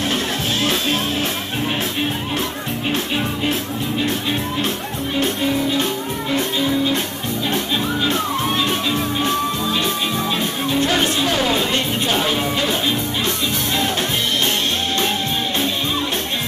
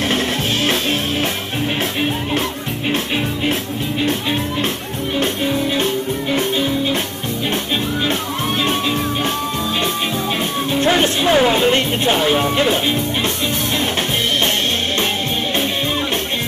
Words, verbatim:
Turn the slow on the lead guitar, y'all. Give it up.